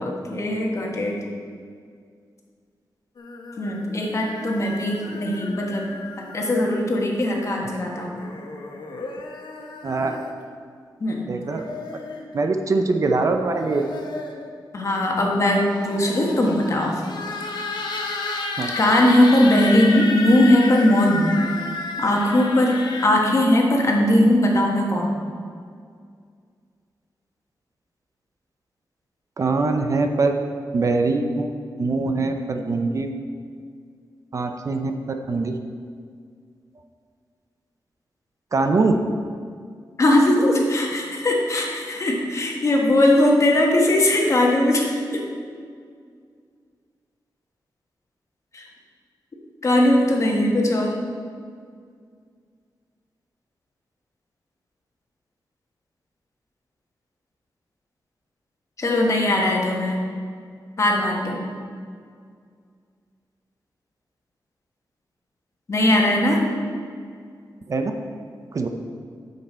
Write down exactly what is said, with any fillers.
Okay, got it. हुँ, एक आध तो मैं भी नहीं मतलब ऐसा ज़रूरी थोड़ी है कि हर का आंसर आता हो। हाँ, हुँ। देख लो मैं भी चुन-चुन के ला रहा हूँ तुम्हारे लिए। हाँ, अब मैं पूछ रही हूँ, तुम बताओ। हाँ। कान है पर बहरी हूँ, मुँह है पर मौन हूँ, आँखों पर आँखें हैं पर अंधी हूँ, बताओ मैं कौन हूँ? कान है पर बहरी हूँ, मुंह है पर गूंगी हूँ, आंखें हैं पर अंधी। कानून। कानून। ये बोल मत देना किसी से कानून। कानून तो नहीं है, कुछ और। चलो नहीं आ रहा है तो मैं हार मानती हूँ। नहीं आ रहा है ना? है ना? कुछ